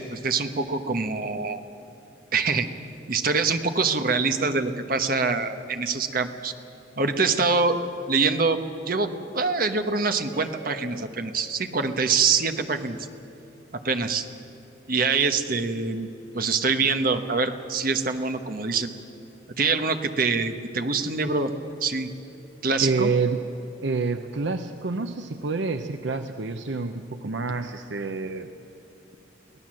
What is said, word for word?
pues es un poco como historias un poco surrealistas de lo que pasa en esos campos. Ahorita he estado leyendo, llevo eh, yo creo unas cincuenta páginas apenas, sí, cuarenta y siete páginas apenas. Y ahí este, pues estoy viendo, a ver si es tan bueno como dicen. ¿Aquí hay alguno que te, que te guste un libro, sí, clásico? Eh, eh, clásico, no sé si podría decir clásico, yo soy un poco más, este,